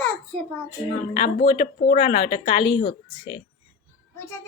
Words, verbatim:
আব্বু এটা পোড়া না, ওটা কালি হচ্ছে।